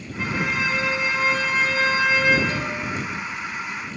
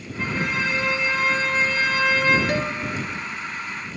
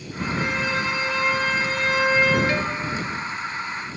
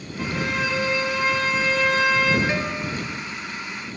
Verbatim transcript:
(no speech)